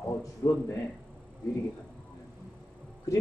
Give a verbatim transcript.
어, 줄었네. 느리게 가는 거예요.